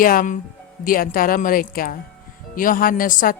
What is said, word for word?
Di antara mereka, Yohanes satu